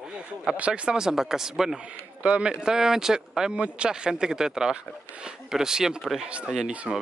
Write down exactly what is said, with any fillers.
A pesar que estamos en vacaciones, bueno, todavía, todavía hay mucha gente que todavía trabaja, pero siempre está llenísimo.